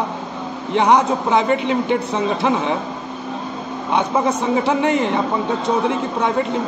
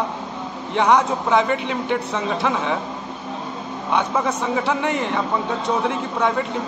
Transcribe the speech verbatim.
यहाँ जो private limited संगठन है, भाजपा का संगठन नहीं है, यहाँ पंकज चौधरी की प्राइवेट लिमिटेड